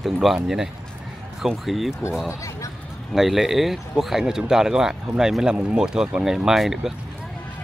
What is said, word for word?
Từng đoàn như này, không khí của ngày lễ Quốc khánh của chúng ta đó các bạn. Hôm nay mới là mùng một thôi, còn ngày mai nữa cơ.